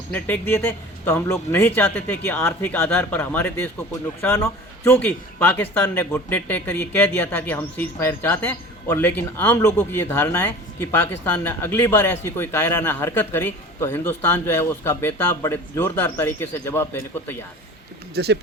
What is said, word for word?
ने टेक दिए थे। तो हम लोग नहीं चाहते थे कि आर्थिक आधार पर हमारे देश को कोई नुकसान हो, क्योंकि पाकिस्तान ने घुटने टेक कर ये कह दिया था कि हम सीज फायर चाहते हैं। और लेकिन आम लोगों की ये धारणा है कि पाकिस्तान ने अगली बार ऐसी कोई कायराना हरकत करी तो हिंदुस्तान जो है उसका बेताब बड़े ज़ोरदार तरीके से जवाब देने को तैयार है। जैसे